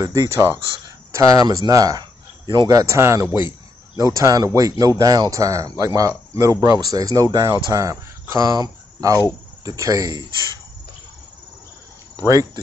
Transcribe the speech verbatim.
The detox. Time is nigh. You don't got time to wait. No time to wait. No downtime. Like my middle brother says, no downtime. Come out the cage. Break the